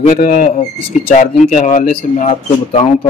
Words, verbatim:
अगर इसकी चार्जिंग के हवाले से मैं आपको बताऊं तो